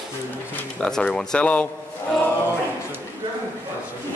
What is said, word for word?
That's everyone. Say hello. Hello.